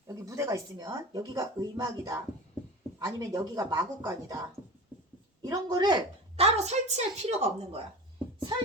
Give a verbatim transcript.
여기 무대가 있으면 여기가 의막이다. 아니면 여기가 마구간이다. 이런 거를 따로 설치할 필요가 없는 거야. 설